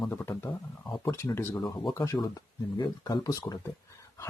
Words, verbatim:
ಸಂಬಂಧಪಟ್ಟಂತ ಆಪರ್ಚುನಿಟೀಸ್ಗಳು, ಅವಕಾಶಗಳು ನಿಮಗೆ ಕಲ್ಪಿಸ್ಕೊಡುತ್ತೆ.